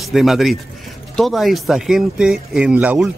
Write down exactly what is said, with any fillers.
de Madrid. Toda esta gente en la última